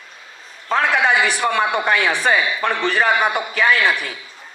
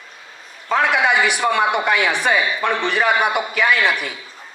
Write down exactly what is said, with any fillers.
પણ કદાચ વિશ્વમાં તો કાંઈ હશે, પણ ગુજરાતમાં તો ક્યાંય નથી.